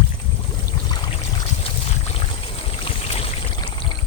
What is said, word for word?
(no speech)